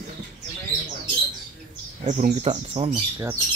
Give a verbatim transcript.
Eh burung kita di sana, lihat.